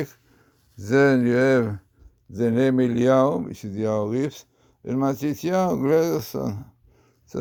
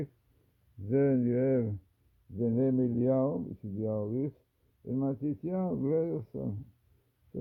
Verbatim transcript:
זה נראה, זה נראה אליהו, בשביל ריפס, ולמעציציהו גלרסון.